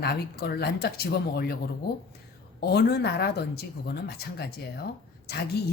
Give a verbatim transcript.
나위 거를 란짝 집어먹으려고 그러고, 어느 나라든지 그거는 마찬가지예요. 자기